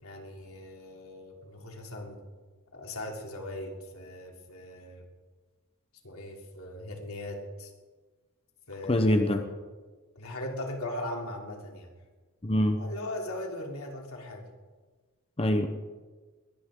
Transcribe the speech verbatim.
يعني آه، نخش مثلا اساعد في زوايد، في في اسمه ايه، في هرنيات، كويس في جدا. الحاجات بتاعت الجراحة العامة عامة يعني. امم. اللي هو زوايد وهرنيات اكتر حاجة. ايوه.